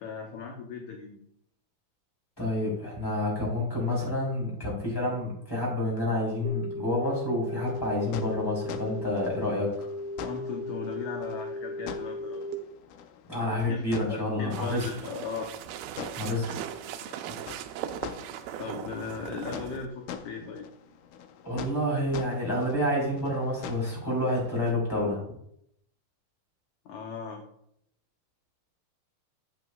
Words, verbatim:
ف- فمعاك الجدة دي. طيب احنا كان ممكن مثلا، كان في كلام في حبة مننا عايزين جوا مصر وفي حبة عايزين برا مصر، فانت ايه رأيك؟ انتوا انتوا ناويين على حاجة جامدة بقى. على حاجة ايه كبيرة ان شاء الف- ايه الله الفوائد؟ هنصرف اه. هنصرف. طب آه، الأغلبية بتفكر في ايه طيب؟ والله يعني الأغلبية عايزين برا مصر، بس كل واحد طالع له بدولة. اه